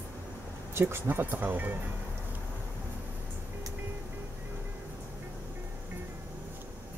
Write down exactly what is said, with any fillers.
チェックしなかったかよこれ。